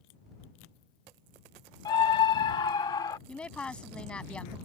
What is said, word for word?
You may possibly not be up